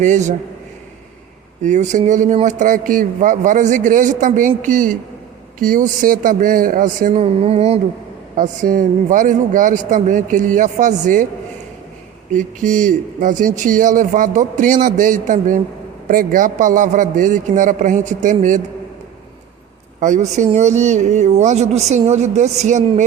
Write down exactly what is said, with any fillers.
igreja. E o Senhor ele me mostrar que várias igrejas também que, que iam ser também assim no, no mundo, assim, em vários lugares também que ele ia fazer e que a gente ia levar a doutrina dele também, pregar a palavra dele, que não era para a gente ter medo. Aí o Senhor, ele, o anjo do Senhor ele descia no meio